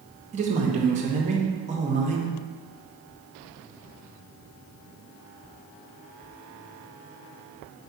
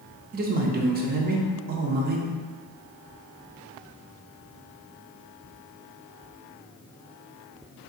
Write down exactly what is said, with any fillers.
It is my doing, Sir Henry. All mine.